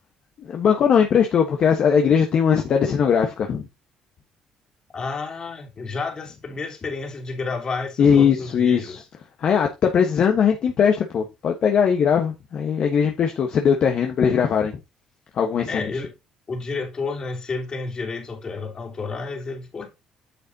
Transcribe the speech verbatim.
Banco não, emprestou, porque a, a igreja tem uma cidade cenográfica. Ah, já dessa primeira experiência de gravar esses outros Isso, isso. vídeos. Aí, ah, tu tá precisando, a gente empresta, pô. Pode pegar aí, grava. Aí a igreja emprestou, cedeu o terreno pra eles gravarem algumas É, cenas. ele, o diretor, né, se ele tem os direitos autor- autorais, ele foi.